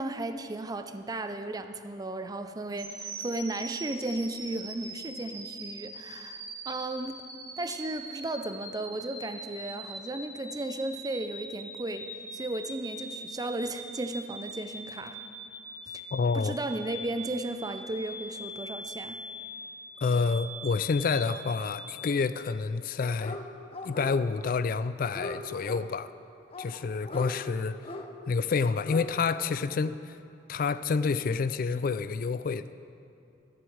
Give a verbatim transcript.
还挺好，挺大的，有两层楼，然后分为分为男士健身区域和女士健身区域。嗯，但是不知道怎么的，我就感觉好像那个健身费有一点贵，所以我今年就取消了健身房的健身卡。不知道哦，你那边健身房一个月会收多少钱？呃，我现在的话，一个月可能在一百五到两百左右吧，就是光是那个费用吧，因为它其实针，它针对学生其实会有一个优惠的。